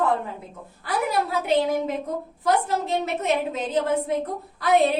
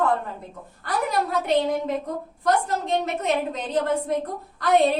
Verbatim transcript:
Solve ಮಾಡಬೇಕು. ಅಂದ್ರೆ ನಮ್ಮ ಹತ್ರ ಏನೇನ್ ಬೇಕು, ಫಸ್ಟ್ ನಮ್ಗೆ ಏನ್ ಬೇಕು, ಎರಡು ವೇರಿಯೇಬಲ್ಸ್ ಬೇಕು. ಆ